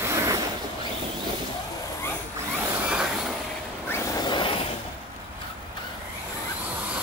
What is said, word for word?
(no speech)